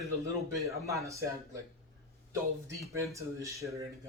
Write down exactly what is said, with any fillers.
A little bit. I'm not gonna say I like dove deep into this shit or anything